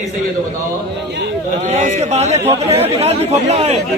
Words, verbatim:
सही है तो बताओ। उसके बाद खोखला है, भी खोखला है।